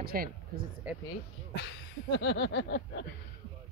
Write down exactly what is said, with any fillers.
ten because it's epic.